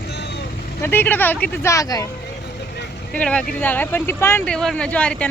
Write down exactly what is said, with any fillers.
आता इकडे बघा किती जागा आहे, तिकडे बघा किती जागा आहे, पण ती पांढरी वर्ण ज्वारी